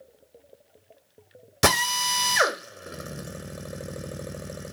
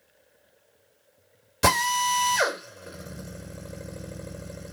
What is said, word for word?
(no speech)